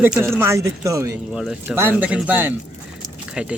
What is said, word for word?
দেখতে শুধু মাছ দেখতে হবে। বায়াম দেখেন, বায়াম খাইতে